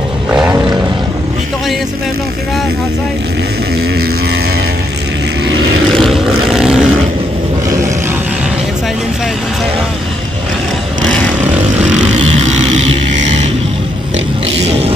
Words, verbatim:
Dito kanina sa merong si Ram, outside. Inside, inside, inside Ram.